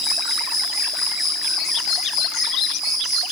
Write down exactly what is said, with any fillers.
(no speech)